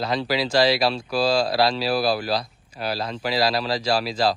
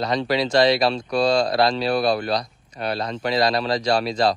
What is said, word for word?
लहानपणीचा एक आमको रानमेव गावलो. लहानपणी रानामनात जेव्हा आम्ही जाव